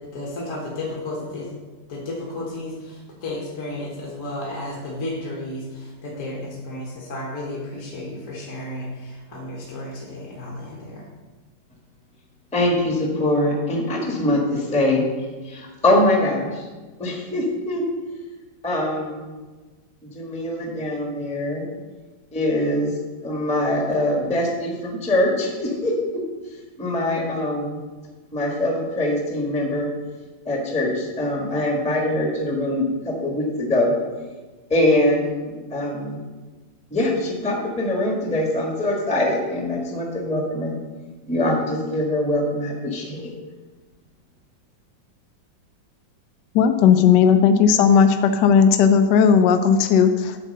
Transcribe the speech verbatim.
the sometimes the difficulties, the difficulties that they experience, as well as the victories that they're experiencing. So I really appreciate you for sharing um, your story today, and I'll end there. Thank you, Zipporah. And I just want to say, oh my gosh. um, Jamila down there is my uh, bestie from church, my um, my fellow praise team member at church. Um, I invited her to the room a couple of weeks ago, and um, yeah, she popped up in the room today, so I'm so excited, and I just want to welcome her. You all can just give her a welcome. I appreciate it. Welcome, Jamila. Thank you so much for coming into the room. Welcome to